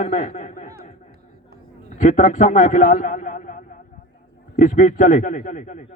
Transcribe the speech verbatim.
में चित्रक्षम है फिलहाल, इस बीच चले।